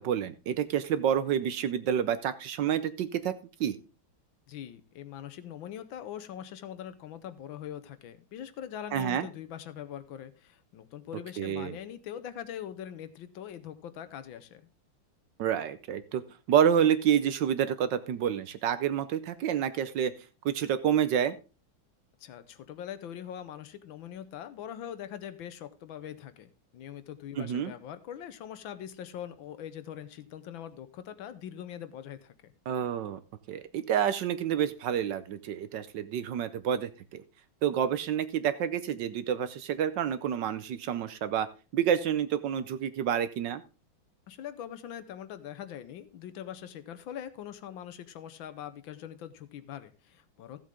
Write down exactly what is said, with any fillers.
বললেন, এটা কি আসলে বড় হয়ে বিশ্ববিদ্যালয় বা চাকরির সময় এটা টিকে থাকে কি? জি, এই মানসিক নমনীয়তা ও সমস্যা সমাধানের ক্ষমতা বড় হয়েও থাকে, বিশেষ করে যারা হ্যাঁ, হ্যাঁ। নিয়মিত দুই ভাষা ব্যবহার করে। নতুন ওকে। পরিবেশে মানিয়ে নিতেও দেখা যায় ওদের নেতৃত্ব এই দক্ষতা কাজে আসে। Right, right. তো বড় হলে কি এই যে সুবিধাটার কথা আপনি বললেন, সেটা আগের মতোই থাকে নাকি আসলে কিছুটা কমে যায়? আচ্ছা, ছোটবেলায় তৈরি হওয়া মানসিক নমনীয়তা বড় হয়েও দেখা যায় বেশ শক্তভাবেই থাকে। নিয়মিত দুই হুম, ভাষা হুম। ব্যবহার করলে সমস্যা বিশ্লেষণ ও এই যে ধরেন সিদ্ধান্ত নেওয়ার দক্ষতাটা দীর্ঘমেয়াদে বজায় থাকে। ও ওকে। এটা শুনে কিন্তু বেশ ভালোই লাগলো যে এটা আসলে দীর্ঘমেয়াদে বজায় থাকে। তো গবেষণায় কি দেখা গেছে যে দুই টা ভাষা শেখার কারণে কোনো মানসিক সমস্যা বা বিকাশজনিত কোনো ঝুঁকি কি বাড়ে কিনা? আসলে গবেষণায় তেমনটা দেখা যায়নি দুইটা ভাষা শেখার ফলে কোনো স- মানসিক সমস্যা বা বিকাশজনিত ঝুঁকি বাড়ে, বরং